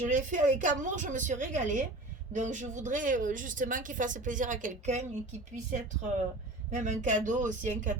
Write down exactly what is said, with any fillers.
Je l'ai fait avec amour, je me suis régalée. Donc je voudrais justement qu'il fasse plaisir à quelqu'un et qu'il puisse être euh, même un cadeau, aussi un cadeau